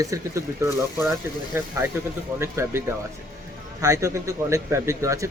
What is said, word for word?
ড্রেসের কিন্তু ভিতরে লক করা আছে এবং এখানে থাইতেও কিন্তু অনেক ফ্যাব্রিক দেওয়া আছে থাইতেও কিন্তু অনেক ফ্যাব্রিক দেওয়া আছে